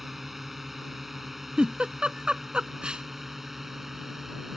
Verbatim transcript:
(no speech)